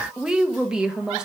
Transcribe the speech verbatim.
We will be her most